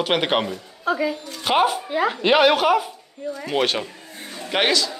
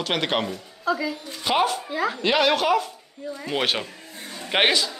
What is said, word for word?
Twente Cambuur. Oké. Okay. Gaaf? Ja. Ja, heel gaaf? Heel erg. Mooi zo. Kijk eens.